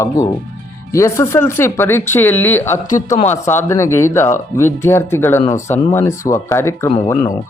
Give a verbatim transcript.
ಹಾಗೂ S S L C ಪರೀಕ್ಷೆಯಲ್ಲಿ ಅತ್ಯುತ್ತಮ ಸಾಧನೆಗೈದ ವಿದ್ಯಾರ್ಥಿಗಳನ್ನು ಸನ್ಮಾನಿಸುವ ಕಾರ್ಯಕ್ರಮವನ್ನು